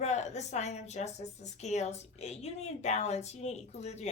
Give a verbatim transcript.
the sign of justice, the scales. You need balance. You need equilibrium.